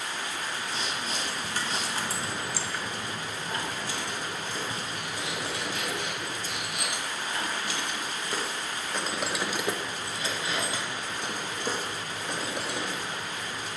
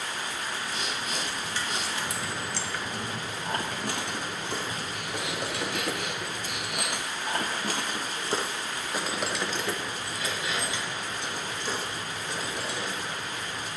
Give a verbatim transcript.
(no speech)